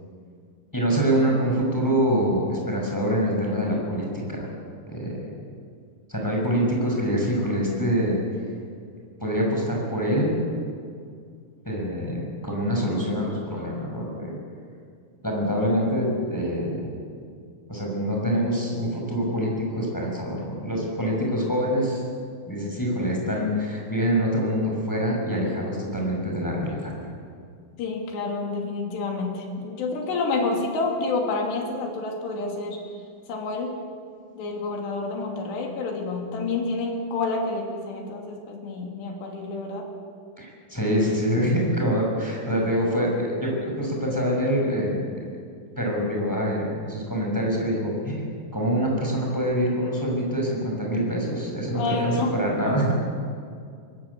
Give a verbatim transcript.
Y no se ve una- un futuro esperanzador en el tema de la política. Eh, o sea, no hay políticos que digas, híjole, este podría apostar por él eh, como una solución a los problemas, ¿no? Eh, lamentablemente, eh, o sea, no tenemos un futuro político esperanzador, ¿no? Los políticos jóvenes, dices, híjole, están, viven en otro mundo fuera y alejados totalmente de la realidad. Sí, claro, definitivamente. Yo creo que lo mejorcito, digo, para mí a estas alturas podría ser Samuel, del gobernador de Monterrey, pero digo, también tienen cola que le pisen, entonces pues ni, ni a cuál irle, ¿verdad? Sí, sí, sí, como, o sea, te digo, fue, eh, yo justo pensaba en él, eh, pero digo, ah, en, en sus comentarios sí dijo, ¿cómo una persona puede vivir con un sueldito de cincuenta mil pesos? Eso no te Ay, alcanza no. para nada.